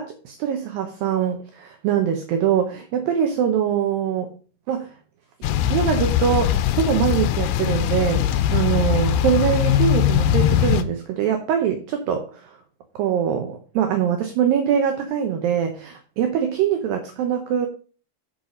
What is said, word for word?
ストレス発散なんですけど、やっぱりその、ま、ヨガずっとほぼ毎日やってるんで、あの、それなりに筋肉もついてくるんですけど、やっぱりちょっと、こう、ま、あの、私も年齢が高いので、やっぱり筋肉がつかなく